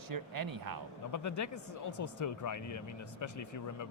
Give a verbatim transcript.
shear anyhow. No, but the deck is also still grindy. I mean, especially if you remember